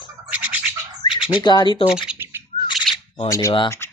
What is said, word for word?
Mika, dito. Oh, di ba?